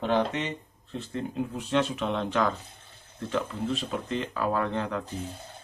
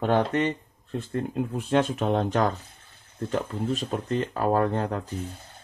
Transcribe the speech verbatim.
berarti sistem infusnya sudah lancar, tidak buntu seperti awalnya tadi.